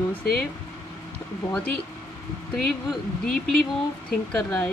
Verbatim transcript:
से बहुत ही करीब डीपली वो थिंक कर रहा है।